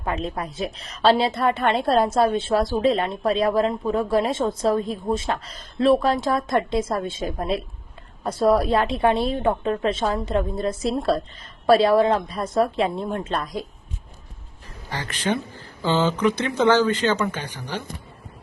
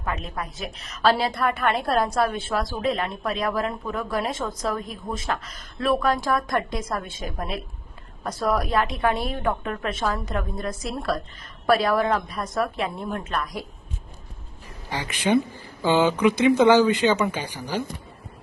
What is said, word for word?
पाडली पाहिजे, अन्यथा ठाणेकरांचा विश्वास उडेल आणि पर्यावरणपूरक गणेशोत्सव ही घोषणा लोकांच्या थट्टेचा विषय बनेल, असं या ठिकाणी डॉक्टर प्रशांत रवींद्र सिनकर पर्यावरण अभ्यासक यांनी म्हटलं आहे. ऍक्शन कृत्रिम तलावाविषयी आपण काय सांगाल?